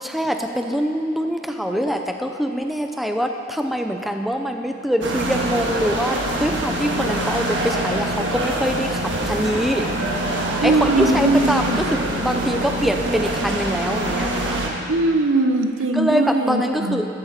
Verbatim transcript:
ใช่อาจจะเป็นรุ่นรุ่นเก่าด้วยแหละ แต่ก็คือไม่แน่ใจว่าทำไมเหมือนกันว่ามันไม่เตือนคือยังงงเลยว่าด้วยความที่คนนั้นเขาเอารถไปใช้อะเขาก็ไม่ค่อยได้ขับคันนี้ไอคนที่ใช้ประจำก็คือบางทีก็เปลี่ยนเป็นอีกคันหนึ่งแล้วอย่างเงี้ย อืม จริงก็เลยแบด้วบตอนยนั้นก็คือ